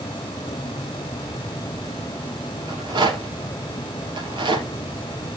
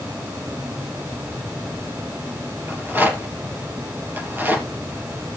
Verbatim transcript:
(no speech)